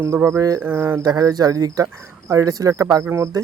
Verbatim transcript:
সুন্দরভাবে দেখা যায় চারিদিকটা। আর এটা ছিল একটা পার্কের মধ্যে।